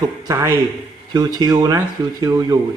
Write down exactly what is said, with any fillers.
สุขใจชิวๆนะชิวๆอยู่